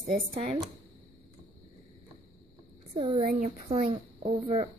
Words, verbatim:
this time. So then you're pulling over